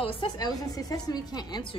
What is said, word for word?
Oh, it says Elgin. Sesame can't enter.